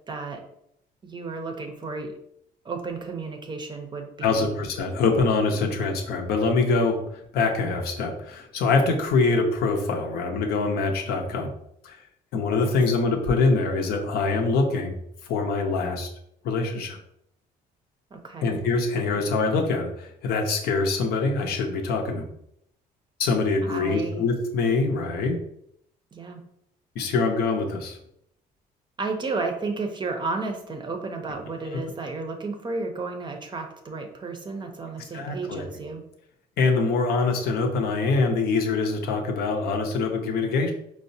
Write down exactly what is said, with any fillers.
that you are looking for, open communication would be. Thousand percent open, honest, and transparent. But let me go back a half step. So I have to create a profile, right? I'm going to go on Match dot com. And one of the things I'm going to put in there is that I am looking for my last relationship. Okay. And here's and here's how I look at it. If that scares somebody, I shouldn't be talking to them. Somebody agrees I, with me, right? yeah. You see where I'm going with this? I do. I think if you're honest and open about what it is that you're looking for, you're going to attract the right person that's on the same page Exactly. as you. And the more honest and open I am, the easier it is to talk about honest and open communication.